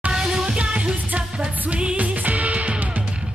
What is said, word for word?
I know a guy who's tough but sweet.